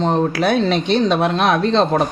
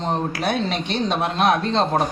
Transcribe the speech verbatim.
வீட்டில் இன்றைக்கி இந்த பாருங்க அவிகா போட